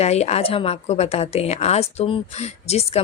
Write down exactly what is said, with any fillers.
आज हम आपको बताते हैं, आज तुम जिस